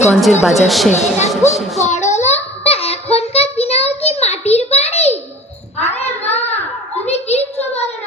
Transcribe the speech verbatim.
গঞ্জের বাজার সে এখনকার দিনেও কি মাটির বাড়ি? আরে মা, তুমি কিচ্ছু বলো না।